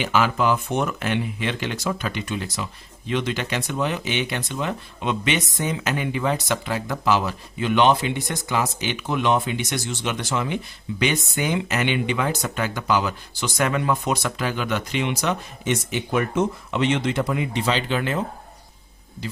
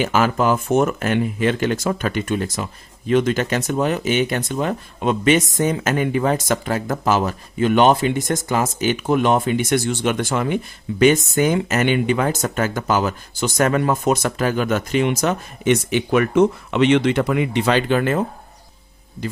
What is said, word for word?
are power four and hair के लेख्छौं thirty two लेख्छौं यो दुईटा क्यान्सल भयो ए क्यान्सल भयो अब base same and in divide subtract the power यो law of indices class at को ल अफ इन्डिसेस युज गर्दैछौं हामी base same and in divide subtract the power so seven मा फोर सबट्र्याक्ट गर्दा three हुन्छ is equal two अब यो दुईटा पनि डिभाइड गर्ने हो